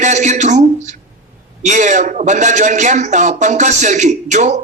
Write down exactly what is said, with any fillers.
के थ्रू ये बंदा ज्वाइन किया पंकज सेल्की, जो